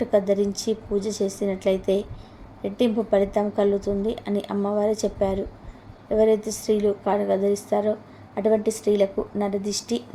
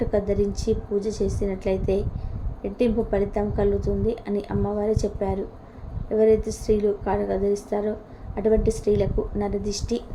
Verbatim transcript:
కత్తిరించి పూజ చేసినట్లయితే రెట్టింపు ఫలితం కలుగుతుంది అని అమ్మవారు చెప్పారు. ఎవరైతే స్త్రీలు కాడు కదిలిస్తారో అటువంటి స్త్రీలకు నరదిష్టి